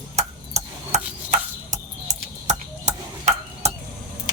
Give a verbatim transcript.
(no speech)